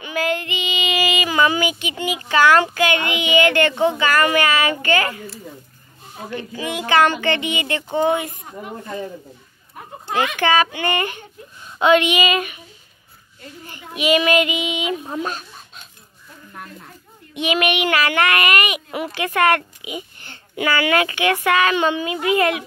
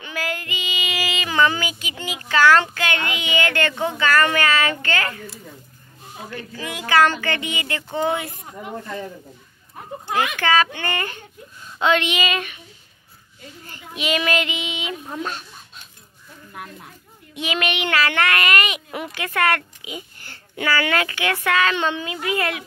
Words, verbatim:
मेरी मम्मी कितनी काम कर रही है, देखो गांव में आके कितनी काम कर रही है, देखो देखा आपने। और ये ये मेरी मामा, ये मेरी नाना है, उनके साथ नाना के साथ मम्मी भी हेल्प